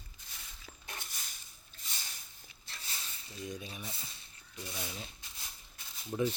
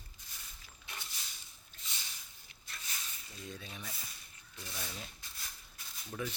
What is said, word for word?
ഇങ്ങനെ ക്ലിയറാണ്. ഇവിടെ ഒരു